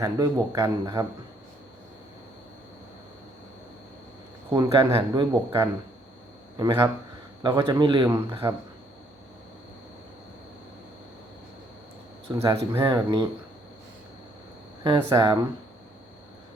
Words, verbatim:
หารด้วยบวกกันนะครับคูณกันหารด้วยบวกกันเห็นไหมครับเราก็จะไม่ลืมนะครับส่วนสามสิบห้าแบบนี้ห้าสาม